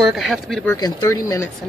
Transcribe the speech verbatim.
work. I have to be to work in thirty minutes.